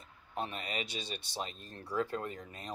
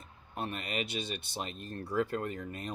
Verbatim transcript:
on the edges, it's like you can grip it with your nail.